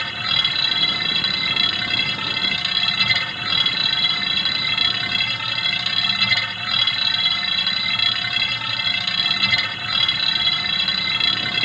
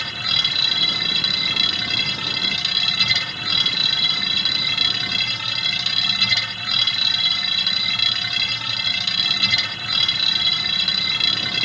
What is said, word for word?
(no speech)